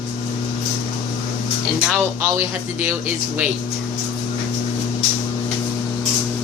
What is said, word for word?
And now all we have to do is wait.